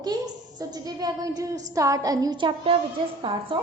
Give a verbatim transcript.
Okay, so today we are going to start a new chapter which is parts of